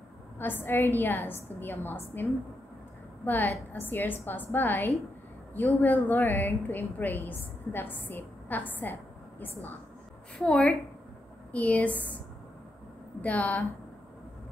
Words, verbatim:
as early as to be a Muslim. But as years pass by, you will learn to embrace and accept, accept Islam. Fourth is the